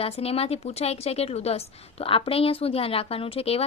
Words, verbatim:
છે એમાંથી પૂછાય છે કેટલું દસ. તો આપણે અહીંયા શું ધ્યાન રાખવાનું છે કે એવા